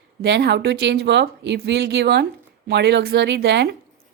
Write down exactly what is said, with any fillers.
Then how to change verb? If will given model auxiliary, then